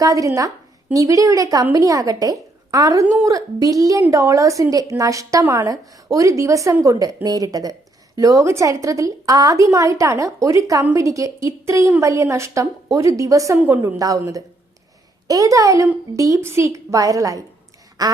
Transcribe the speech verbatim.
കാതിരുന്ന നിവിഡയുടെ കമ്പനിയാകട്ടെ അറുന്നൂറ് ബില്യൺ ഡോളേഴ്സിന്റെ നഷ്ടമാണ് ഒരു ദിവസം കൊണ്ട് നേരിട്ടത്. ലോക ചരിത്രത്തിൽ ആദ്യമായിട്ടാണ് ഒരു കമ്പനിക്ക് ഇത്രയും വലിയ നഷ്ടം ഒരു ദിവസം കൊണ്ടുണ്ടാവുന്നത്. ഏതായാലും ഡീപ് സീക്ക് വൈറലായി.